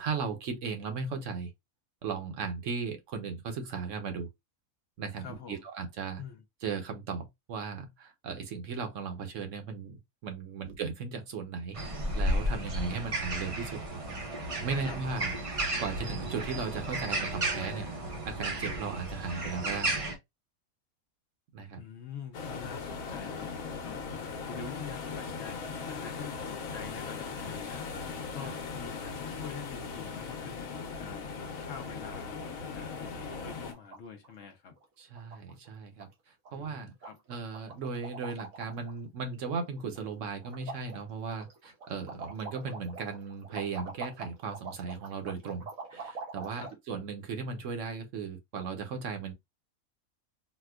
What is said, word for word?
ถ้าเราคิดเองแล้วไม่เข้าใจ ลองอ่านที่คนอื่นเขาศึกษากันมาดูนะครับ บางทีครับผม เราอาจจะอืม เจอคำตอบว่า เอ่อ ไอ้สิ่งที่เรากำลังเผชิญเนี่ยมัน มัน มันเกิดขึ้นจากส่วนไหน แล้วทำยังไงให้มันหายเร็วที่สุด ไม่แน่ว่ากว่าจะถึงจุดที่เราจะเข้าใจกับของแท้เนี่ย อาการเจ็บเราอาจจะหายไปแล้วก็ได้ นะครัอืบ ม ก็น่าสนใจครับผม ก็เป็นวิทยาที่อาจจะได้ค่อนข้างที่น่าสนใจในระดับหนึ่งนะครับ ก็มีโอกาสที่ช่วยได้จริง ๆ แล้วก็เป็นแบบว่าการฆ่าเวลาระหว่างทำงานโดยเข้ามาด้วยใช่ไหมอะครับ? ใช่ ใช่ครับ เพราะว่า อืม ครับ เอ่อ โดย โดยหลักการมัน มันจะว่าเป็นกุศโลบายก็ไม่ใช่เนาะ เพราะว่า เอ่อ มันก็เป็นเหมือนการพยายามแก้ไขความสงสัยของเราโดยตรง แต่ว่าอีกส่วนหนึ่งคือที่มันช่วยได้ ก็คือกว่าเราจะเข้าใจมัน